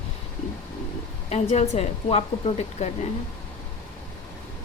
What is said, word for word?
Angels है वो आपको प्रोटेक्ट कर रहे हैं।